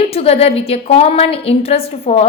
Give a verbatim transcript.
together with a common interest for